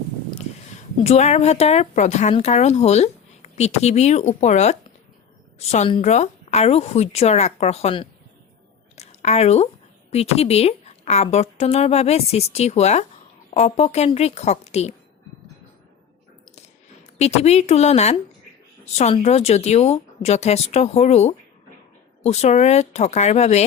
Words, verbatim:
জোৱাৰ ভাটাৰ প্ৰধান কাৰণ হ'ল পৃথিৱীৰ ওপৰত চন্দ্ৰ আৰু সূৰ্যৰ আকৰ্ষণ আৰু পৃথিৱীৰ আৱৰ্তনৰ বাবে সৃষ্টি হোৱা অপকেন্দ্ৰিক শক্তি। পৃথিৱীৰ তুলনাত চন্দ্ৰ যদিও যথেষ্ট সৰু ওচৰৰে থকাৰ বাবে